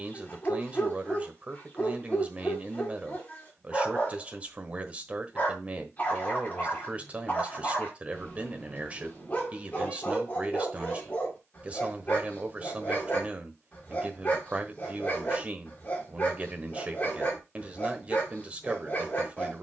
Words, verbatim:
of the planes and rudders, a perfect landing was made in the meadow, a short distance from where the start had been made. Although it was the first time Mister Swift had ever been in an airship, he evinced no great astonishment. Guess I'll invite him over some afternoon and give him a private view of the machine when we get it in shape again. It has not yet been discovered that we find a